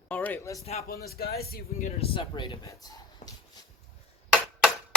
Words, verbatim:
Alright, let's tap on this guy, see if we can get her to separate a bit.